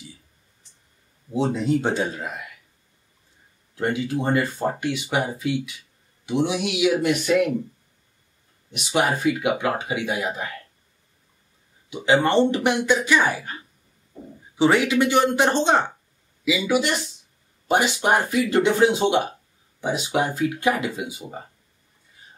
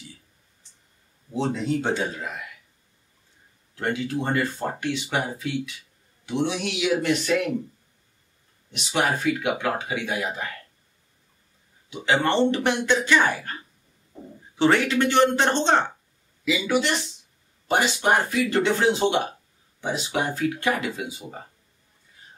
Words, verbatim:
वो नहीं बदल रहा है। बाईस सौ चालीस स्क्वायर फीट दोनों ही ईयर में सेम स्क्वायर फीट का प्लॉट खरीदा जाता है, तो अमाउंट में अंतर क्या आएगा? तो रेट में जो अंतर होगा इनटू दिस पर स्क्वायर फीट जो डिफरेंस होगा, पर स्क्वायर फीट क्या डिफरेंस होगा?